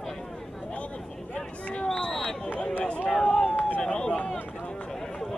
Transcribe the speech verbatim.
All of them at the same time will always start, and then all of them.